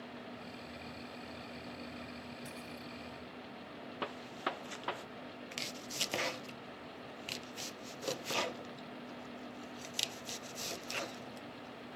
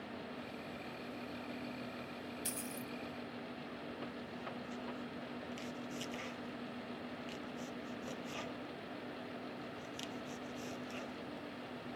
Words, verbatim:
(no speech)